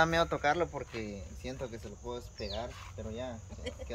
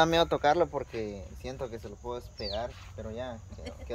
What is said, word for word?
Me da miedo tocarlo porque siento que se lo puedo despegar, pero ya. ya